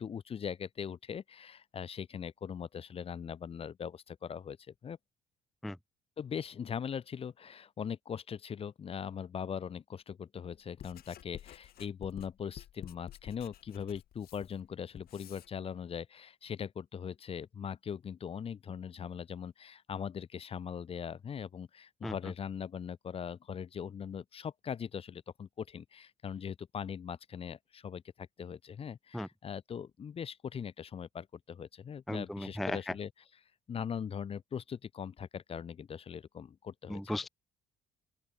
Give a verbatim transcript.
একটু উঁচু জায়গাতে উঠে আ সেখানে কোনমতে আসলে রান্না-বান্নার ব্যবস্থা করা হয়েছে। হ্যাঁ? হুম। তো বেশ ঝামেলার ছিল, অনেক কষ্টের ছিল। আ আমার বাবার অনেক কষ্ট করতে হয়েছে। কারণ তাকে এই বন্যা পরিস্থিতির মাঝখানেও কিভাবে একটু উপার্জন করে আসলে পরিবার চালানো যায়, সেটা করতে হয়েছে। মাকেও কিন্তু অনেক ধরনের ঝামেলা যেমন আমাদেরকে সামাল দেয়া, হ্যাঁ? এবং হুম, হুম। ঘরের রান্না-বান্না করা, ঘরের যে অন্যান্য সব কাজই তো আসলে তখন কঠিন। কারণ যেহেতু পানির মাঝখানে সবাইকে থাকতে হয়েছে, হ্যাঁ? হুম। আ তো বেশ কঠিন একটা সময় পার করতে হয়েছে, হ্যাঁ? আ একদমই। বিশেষ হ্যাঁ, করে হ্যাঁ। আসলে নানান ধরনের প্রস্তুতি কম থাকার কারণে কিন্তু আসলে এরকম করতে উম হয়েছিল। বুঝ